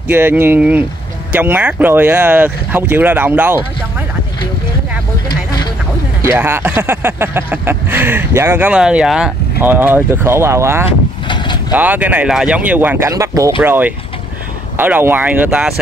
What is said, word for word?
trong mát rồi không chịu ra đồng đâu. Ở trong máy lạnh thì chiều kia nó ra bươi, cái này nó không bươi nổi nữa nè. Dạ. Dạ con cảm ơn. Dạ. Ôi ôi cực khổ bà quá. Đó, cái này là giống như hoàn cảnh bắt buộc rồi. Ở đầu ngoài người ta sẽ